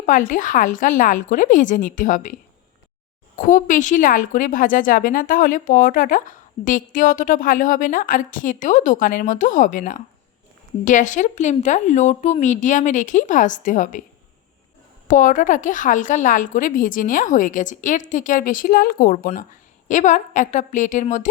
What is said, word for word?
পাল্টে হালকা লাল করে ভেজে নিতে হবে। খুব বেশি লাল করে ভাজা যাবে না, তাহলে পরোটাটা দেখতে অতটা ভালো হবে না আর খেতেও দোকানের মতো হবে না। গ্যাসের ফ্লেমটা লো টু মিডিয়ামে রেখেই ভাজতে হবে। পরোটাটাকে হালকা লাল করে ভেজে নেওয়া হয়ে গেছে, এর থেকে আর বেশি লাল করব না। এবার একটা প্লেটের মধ্যে